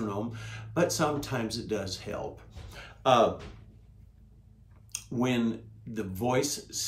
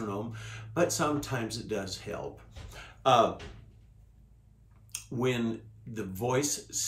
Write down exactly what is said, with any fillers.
metronome, but sometimes it does help. Uh, when the voice